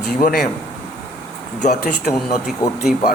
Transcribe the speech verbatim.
জীবনে যথেষ্ট উন্নতি করতেই পারবে।